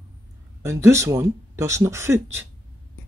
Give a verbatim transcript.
And this one does not fit.